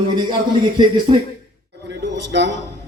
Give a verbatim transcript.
Ini artinya di distrik. Penduduk sedang